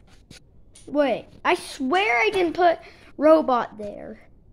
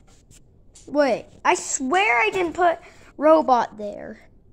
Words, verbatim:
Wait, I swear I didn't put robot there.